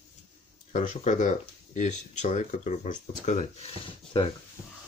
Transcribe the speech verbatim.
Хорошо, когда есть человек, который может подсказать. Так.